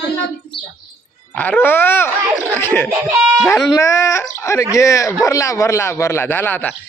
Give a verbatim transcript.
अरे झालं ना. अरे घे भरला भरला भरला झाला आता.